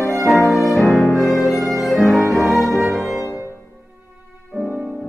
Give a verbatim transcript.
(no speech)